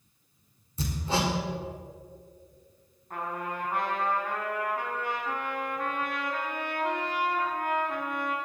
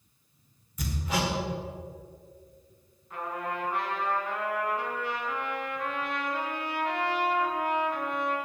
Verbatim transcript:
(no speech)